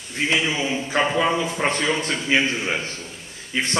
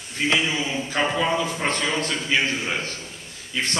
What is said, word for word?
w imieniu kapłanów pracujących w Międzyrzeczu i w